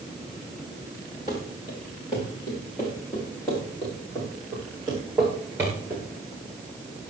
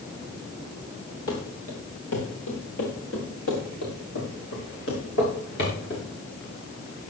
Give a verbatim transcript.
(no speech)